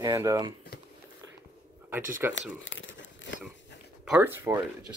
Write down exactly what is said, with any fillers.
and um, I just got some some parts for it. It just